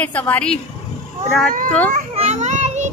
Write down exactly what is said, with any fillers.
सवारी रात को